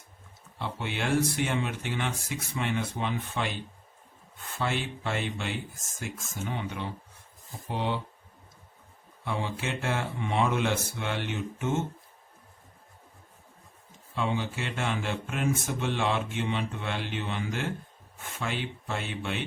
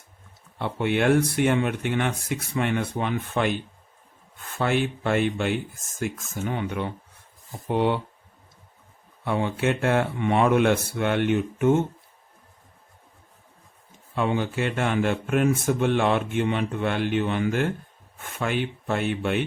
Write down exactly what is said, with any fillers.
அப்போ எல்சிஎம் எடுத்தீங்கன்னா six minus one five five by by சிக்ஸ்ன்னு வந்துடும். அப்போது அவங்க கேட்ட மாடுலஸ் வேல்யூ டூ, அவங்க கேட்ட அந்த பிரின்சிபல் ஆர்கியூமெண்ட் வேல்யூ வந்து ஃபைவ் பை பை